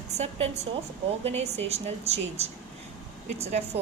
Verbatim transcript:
acceptance of organizational change. It's refer